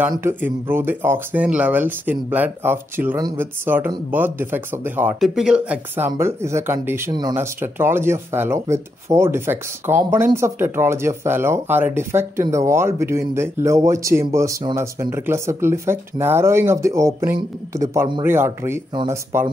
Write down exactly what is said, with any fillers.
done to improve the oxygen levels in blood of children with certain birth defects of the heart. Typical example is a condition known as tetralogy of Fallot with four defects. Components of tetralogy of Fallot are a defect in the wall between the lower chambers known as ventricular septal defect, narrowing of the opening to the pulmonary artery known as pulmonary